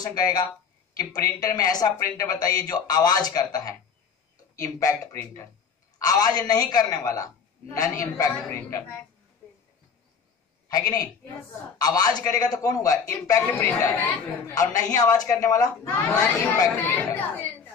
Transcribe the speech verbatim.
कहेगा कि प्रिंटर में ऐसा प्रिंटर बताइए जो आवाज करता है, तो इम्पैक्ट प्रिंटर। आवाज नहीं करने वाला नॉन इम्पैक्ट प्रिंटर है कि नहीं? yes, आवाज करेगा तो कौन होगा? Impact printer. और नहीं आवाज करने वाला नॉन इम्पैक्ट प्रिंटर।